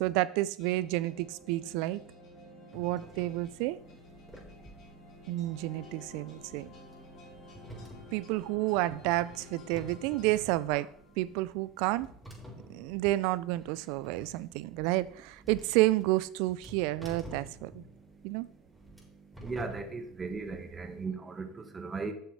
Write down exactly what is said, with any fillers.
So that is where genetics speaks, like what they will say in genetics. They will say people who adapts with everything, they survive. People who can't, they're not going to survive something, right? It same goes to here, Earth as well. You know. Yeah, that is very right. And in order to survive,